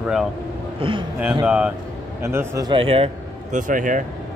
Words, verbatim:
rail. And uh, and this this right here, this right here.